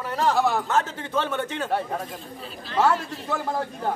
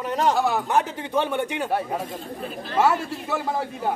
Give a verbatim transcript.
மாட்டத்துக்கு தோல் மேல வச்சுக்கணும். மாட்டத்துக்கு தோல் மேல வச்சுக்கிட்டா